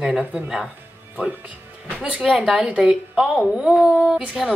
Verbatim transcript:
Okay, nok, hvem er folk? Nu skal vi have en dejlig dag, og vi skal have noget